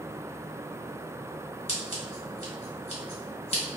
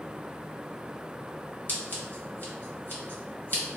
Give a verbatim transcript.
(no speech)